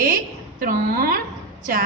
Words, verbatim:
બે ત્રણ ચાર